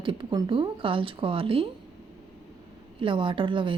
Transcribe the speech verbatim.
తిప్పుకుంటూ కాల్చుకోవాలి. ఇలా వాటర్లో వే